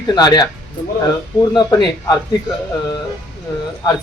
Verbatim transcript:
नाड्या पूर्णपणे आर्थिक